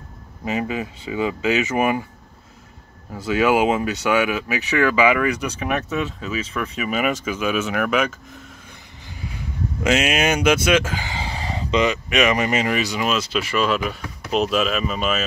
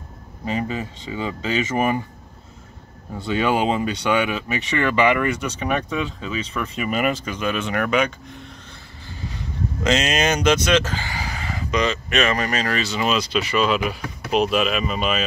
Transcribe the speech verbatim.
Maybe, see the beige one? There's a yellow one beside it. Make sure your battery is disconnected, at least for a few minutes, because that is an airbag. And that's it. But yeah, my main reason was to show how to pull that M M I